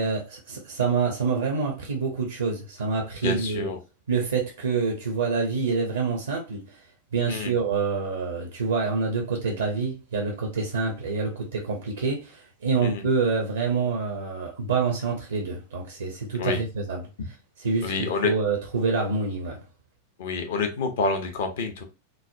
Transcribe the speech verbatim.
Heu, ç ça m'a ça m'a vraiment appris beaucoup de choses. Ça m'a Bien appris le sûr. le fait que, tu vois, la vie, elle est vraiment simple. Bien Mmh. sûr, heu, tu vois, on a deux côtés de la vie. Il y a le côté simple et il y a le côté compliqué et Mmh on mh. peut, heu, vraiment, heu, balancer entre les deux. Donc c'est c'est tout à fait Oui. faisable. C'est juste Oui, qu'il faut, honnête heu, trouver l'harmonie, ouais. Oui, honnêtement, parlant du camping, tout